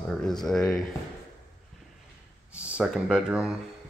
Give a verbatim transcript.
There is a second bedroom